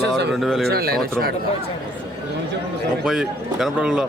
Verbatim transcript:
ఆరు రెండు వేల ఏడు సంవత్సరం ముప్పై గణపతుల